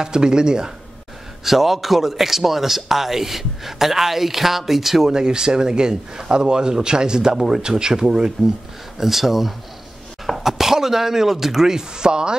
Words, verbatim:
have to be linear. So I'll call it x minus a. And a can't be two or negative seven again. Otherwise it'll change the double root to a triple root and, and so on. A polynomial of degree five